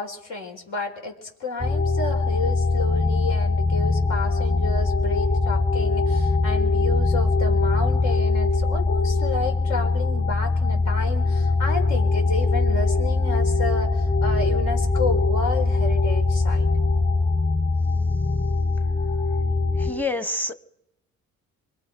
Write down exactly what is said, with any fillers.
Trains, but it climbs the hill slowly and gives passengers breathtaking and views of the mountain. It's almost like traveling back in a time. I think it's even listening as a, uh UNESCO World Heritage Site. Yes,